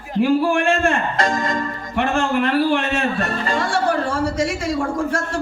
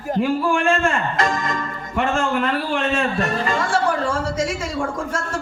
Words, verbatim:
ನಿಮ್ಗೂ ಒಳ್ಳೇದ, ಹೊಡೆದವಾಗ ನನಗೂ ಒಳ್ಳೇದೇ ಇರ್ತದೆ. ಒಂದು ತಲೆ ತಲೆ ಹೊಡ್ಕೊಂಡು